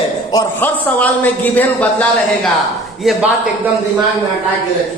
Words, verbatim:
और हर सवाल में गिवन बदला रहेगा। ये बात एकदम दिमाग में हटा के रखिए।